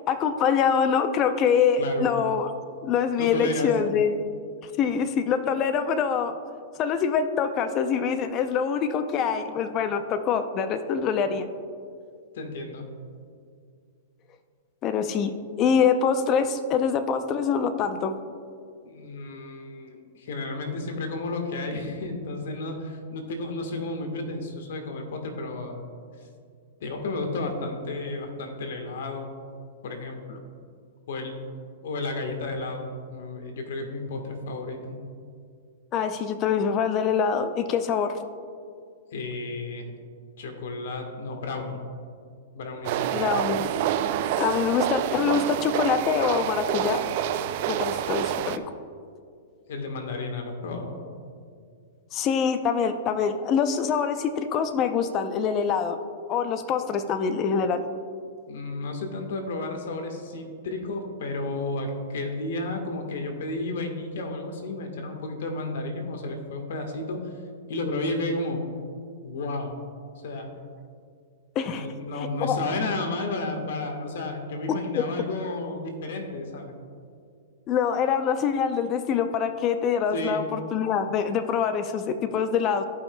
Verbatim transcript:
Acompañado no, creo que Claro, no, no es mi lo elección toleras. de... Sí, sí, lo tolero, pero solo si me toca, o sea, si me dicen, es lo único que hay, pues bueno, tocó, de resto no le haría. Te entiendo. Pero sí. ¿Y de postres? ¿Eres de postres o no tanto? Mm, generalmente siempre como lo que hay, entonces no, no tengo, no soy como muy pretencioso de comer postre, pero digo que me gusta bastante, bastante el helado, por ejemplo, o el, o la galleta de helado. Mm, Yo creo que es mi postre favorito. Ah, sí, yo también soy fan del helado. ¿Y qué sabor? Eh, chocolate, no, brownie, brownie con helado. Brownie. A mí me gusta, me gusta chocolate o maracuyá. Me parece todo súper rico. El de mandarina, ¿lo has probado? Sí, también, también. Los sabores cítricos me gustan en el helado. O los postres también en general. Mm, No soy tanto de probar sabores cítricos, pero aquel día como que yo pedí vainilla o algo así, me echaron un poquito de mandarina, como se les fue un pedacito, y lo probé y quedé como, wow. O sea, no, no sabe Oh, nada mal para, para, o sea, yo me imaginaba algo diferente, ¿sabes? no, era una señal del destino para que te dieras la Sí, oportunidad de, de probar esos tipos de helado.